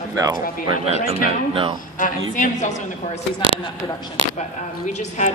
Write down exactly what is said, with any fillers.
No, wait a minute. I'm not, no. Uh, and Sam is also in the chorus. He's not in that production, but um, we just had